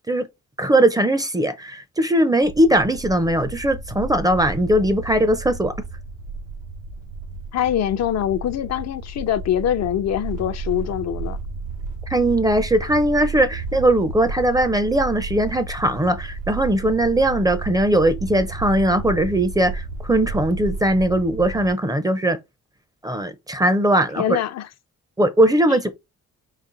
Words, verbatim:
就是磕的全是血，就是没一点儿力气都没有，就是从早到晚你就离不开这个厕所。太严重了，我估计当天去的别的人也很多食物中毒呢。他应该是他应该是那个乳鸽，它在外面晾的时间太长了，然后你说那晾着肯定有一些苍蝇啊，或者是一些昆虫，就在那个乳鸽上面，可能就是呃产卵了，或者天呐，我我是这么觉